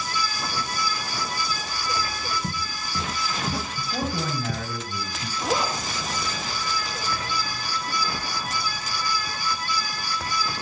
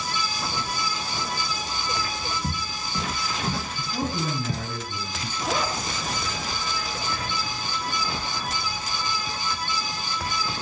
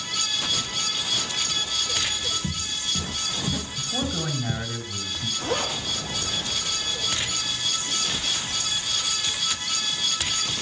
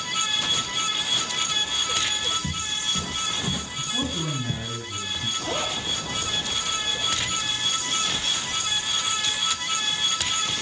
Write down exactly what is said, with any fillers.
Foregoing narrative will continue.